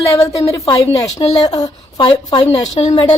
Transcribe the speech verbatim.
level ਤੇ ਮੇਰੇ five national five national medal